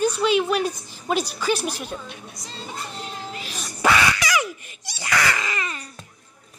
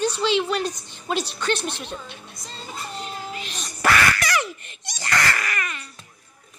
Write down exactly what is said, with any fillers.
This way when it's when it's Christmas. Bye! Yeah!